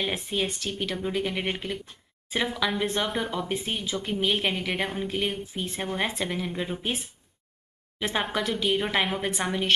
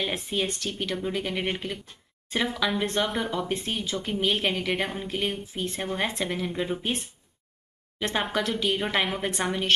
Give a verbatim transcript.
S C S T P W D candidate के लिए सिर्फ अनरिजर्व्ड और ओबीसी जो कि मेल कैंडिडेट है उनके लिए फीस है वो है सेवन हंड्रेड रुपीज़। प्लस आपका जो डेट और टाइम ऑफ एग्जामिनेशन